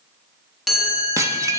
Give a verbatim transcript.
(no speech)